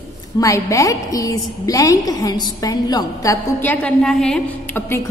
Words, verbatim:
My bag is blank hands pen long. तो आपको क्या करना है, अपने